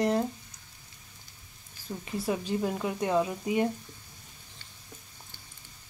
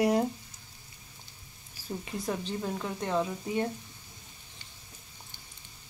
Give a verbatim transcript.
हैं। सूखी सब्जी बनकर तैयार होती है।